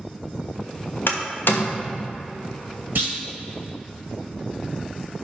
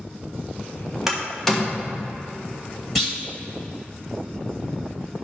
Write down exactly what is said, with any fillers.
(no speech)